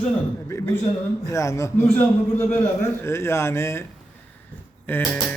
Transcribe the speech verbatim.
Nurcan Hanım, Nurcan Hanım, yani, Nurcan'la burada beraber. Yani... E,